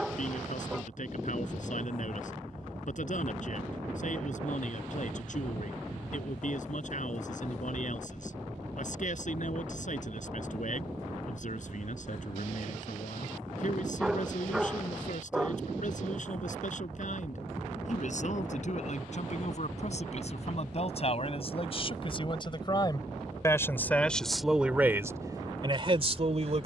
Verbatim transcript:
being accustomed to take a powerful silent notice. But I don't object. Say it was money or plate or jewellery. It would be as much ours as anybody else's. I scarcely know what to say to this, Mister Wegg, observes Venus after ruminating for a while. Here we see resolution in the first stage, but resolution of a special kind. He resolved to do it like jumping over a precipice or from a bell tower, and his legs shook as he went to the crime. Fashion sash is slowly raised, and a head slowly looks